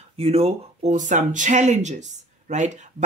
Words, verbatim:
you know, or some challenges, right? But